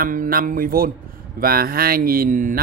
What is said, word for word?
năm mươi vôn và hai nghìn năm